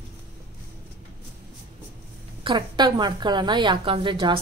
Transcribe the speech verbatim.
ಕರೆಕ್ಟಾಗಿ ಮಾಡ್ಕೊಳ್ಳೋಣ, ಯಾಕಂದರೆ ಜಾಸ್ತಿ